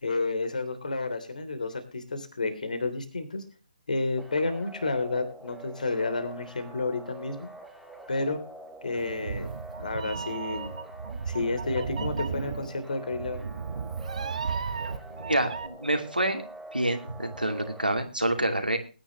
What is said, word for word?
Eh, esas dos colaboraciones de dos artistas de géneros distintos eh, pegan mucho, la verdad. No te sabría dar un ejemplo ahorita mismo, pero eh, la verdad sí, sí, esto. ¿Y a ti cómo te fue en el concierto de Cari León? Mira, me fue bien dentro de lo que cabe, solo que agarré